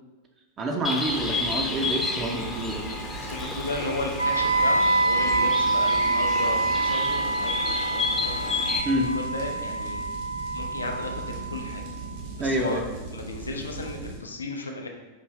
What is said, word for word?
Alles machen Sie, das Maus ist echt vorne. امم ممكن يعدي وقت تكون حاجه. ايوه ما تنساش مثلا ان التصوير مش ولا منها.